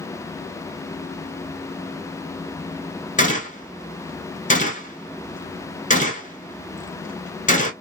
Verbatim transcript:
(no speech)